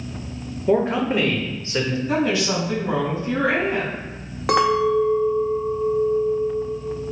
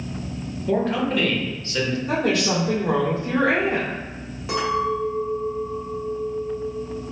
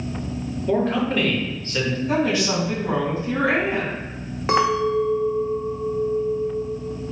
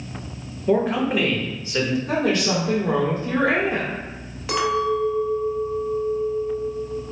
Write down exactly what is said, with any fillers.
Poor company, said. Then there's something wrong with your aunt.